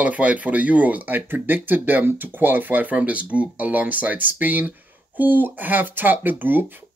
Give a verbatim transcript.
qualified for the Euros. I predicted them to qualify from this group alongside Spain, who have topped the group